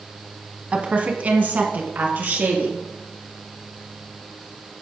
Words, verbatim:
A perfect antiseptic after shaving.